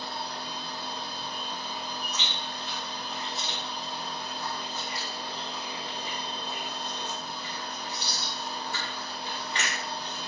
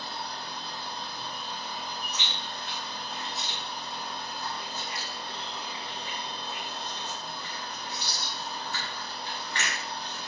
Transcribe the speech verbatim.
(no speech)